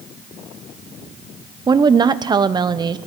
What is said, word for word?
One would not tell a Melanesian